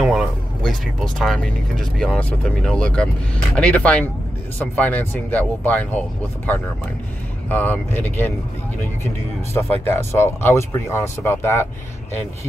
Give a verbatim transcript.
don't want to waste people's time, and you can just be honest with them. You know, look, I'm, I need to find some financing that will buy and hold with a partner of mine. Um, and again, you know, you can do stuff like that. So I was pretty honest about that, and he